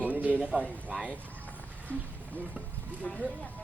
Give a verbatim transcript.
ดีๆนะไปไหล